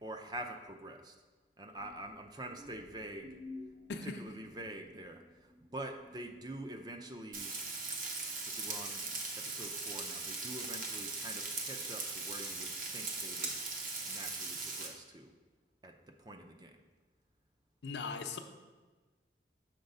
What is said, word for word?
or haven't progressed. And I, I'm, I'm trying to stay vague, particularly vague there. But they do eventually, because we're on episode four now, they do eventually kind of catch up to where you would think they would naturally progress to at the point in the game. Nah, it's